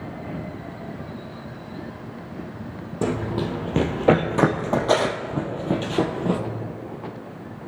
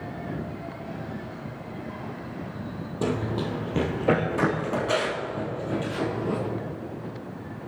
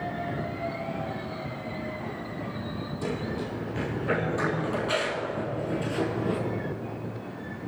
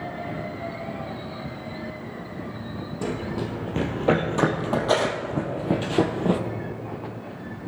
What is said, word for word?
(no speech)